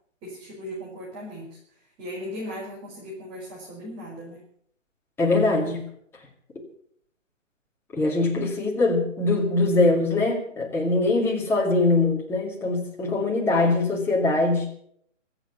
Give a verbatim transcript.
esse tipo de comportamento. E aí ninguém mais vai conseguir conversar sobre nada, né? É verdade. E a gente precisa do, dos elos, né? É, ninguém vive sozinho no mundo, né? Estamos em comunidade, em sociedade.